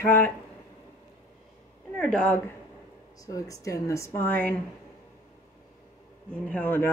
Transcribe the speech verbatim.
cat and our dog. So extend the spine, inhale it up.